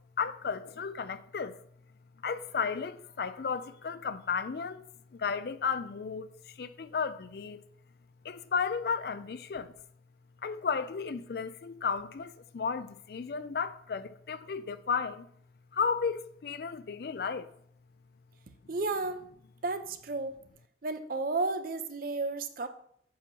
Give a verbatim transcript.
and cultural connectors, and silent psychological companions guiding our moods, shaping our beliefs, inspiring our ambitions, and quietly influencing countless small decisions that collectively define how we experience daily life. Yeah, that's true. When all these layers come